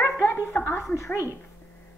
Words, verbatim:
There's gonna be some awesome treats.